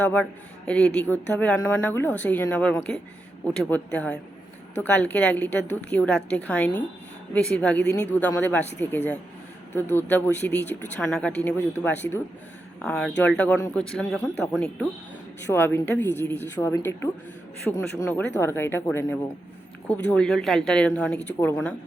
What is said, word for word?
আবার রেডি করতে হবে রান্নাবান্নাগুলো, সেই জন্য আবার আমাকে উঠে পড়তে হয়। তো কালকের এক লিটার দুধ কেউ রাত্রে খায়নি, বেশিরভাগই দিনই দুধ আমাদের বাসি থেকে যায়। তো দুধটা বসিয়ে দিয়েছি, একটু ছানা কাটিয়ে নেবো যেহেতু বাসি দুধ। আর জলটা গরম করছিলাম যখন, তখন একটু সোয়াবিনটা ভিজিয়ে দিয়েছি। সোয়াবিনটা একটু শুকনো শুকনো করে তরকারিটা করে নেব, খুব ঝোল ঝোল টালটাল এরকম ধরনের কিছু করব না।